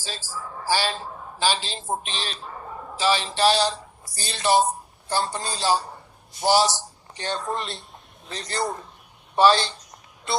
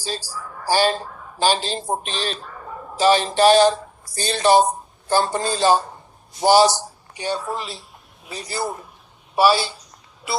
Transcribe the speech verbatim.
six and nineteen forty-eight, the entire field of company law was carefully reviewed by